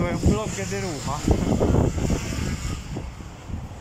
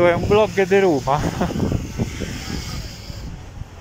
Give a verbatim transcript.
È un vlog di Roma.